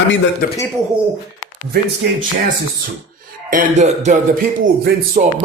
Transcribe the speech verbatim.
I mean, the, the people who Vince gave chances to, and the, the, the people who Vince saw